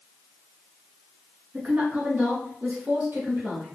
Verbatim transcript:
The commandant was forced to comply.